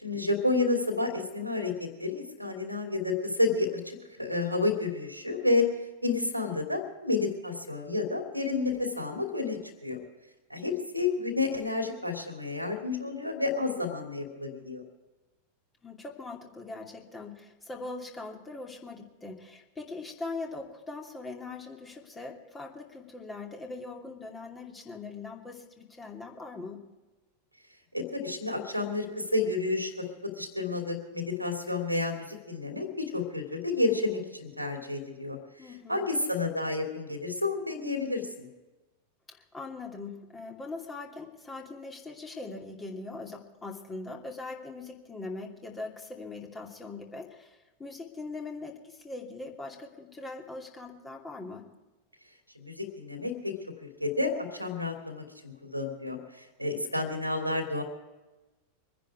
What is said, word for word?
Şimdi Japonya'da sabah esneme hareketleri, İskandinavya'da kısa bir açık e, hava yürüyüşü ve Hindistan'da da meditasyon ya da derin nefes almak öne çıkıyor. Yani hepsi güne enerjik başlamaya yardımcı oluyor ve az zamanla yapılabiliyor. Çok mantıklı gerçekten. Sabah alışkanlıkları hoşuma gitti. Peki işten ya da okuldan sonra enerjim düşükse farklı kültürlerde eve yorgun dönenler için önerilen basit ritüeller var mı? E tabii şimdi akşamları kısa yürüyüş, vakit atıştırmalık, meditasyon veya müzik dinlemek birçok kültürde gevşemek için tercih ediliyor. Hı hı. Hangisi sana daha yakın gelirse onu deneyebilirsin. Anladım. Eee, bana sakin, sakinleştirici şeyler iyi geliyor öze- aslında. Özellikle müzik dinlemek ya da kısa bir meditasyon gibi. Müzik dinlemenin etkisiyle ilgili başka kültürel alışkanlıklar var mı? Şimdi müzik dinlemek pek çok ülkede akşam rahatlamak için kullanılıyor. E, İskandinavlar da